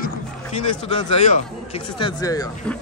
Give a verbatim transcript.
Fim da Estudantes aí, ó. O que, que vocês têm a dizer aí, ó?